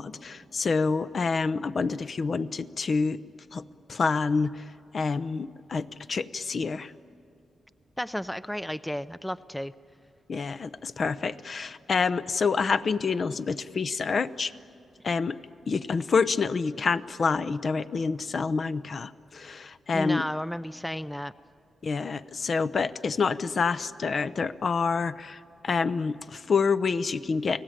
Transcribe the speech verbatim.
So um, I wondered if you wanted to pl- plan um, a, a trip to see her. That sounds like a great idea. I'd love to. Yeah, that's perfect. Um, so I have been doing a little bit of research. Um, you, unfortunately, you can't fly directly into Salamanca. Um, no, I remember you saying that. Yeah, so, but it's not a disaster. There are um, four ways you can get